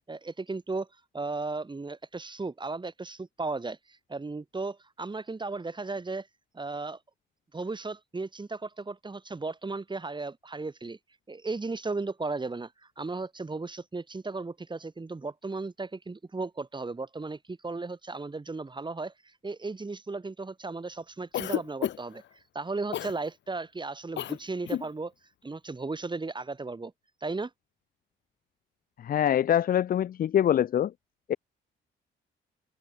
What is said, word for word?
আহ, এতে কিন্তু আহ উম, একটা সুখ, আলাদা একটা সুখ পাওয়া যায়। উম, তো আমরা কিন্তু আবার দেখা যায় যে আহ ভবিষ্যৎ নিয়ে চিন্তা করতে করতে হচ্ছে বর্তমানকে হারিয়ে হারিয়ে ফেলি। এ- এই জিনিসটাও কিন্তু করা যাবে না। আমরা হচ্ছে ভবিষ্যৎ নিয়ে চিন্তা করবো ঠিক আছে, কিন্তু বর্তমানটাকে কিন্তু উপভোগ করতে হবে, বর্তমানে কি করলে হচ্ছে আমাদের জন্য ভালো হয়। এই এই জিনিসগুলো কিন্তু হচ্ছে আমাদের সবসময় চিন্তা ভাবনা করতে হবে। তাহলে হচ্ছে লাইফটা আর কি আসলে গুছিয়ে নিতে পারবো, আমরা হচ্ছে ভবিষ্যতের দিকে আগাতে পারবো, তাই না? হ্যাঁ, এটা আসলে তুমি ঠিকই বলেছো।